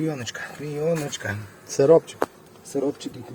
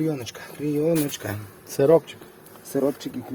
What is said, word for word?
Клейоночка, клейоночка. Сиропчик. Сиропчик.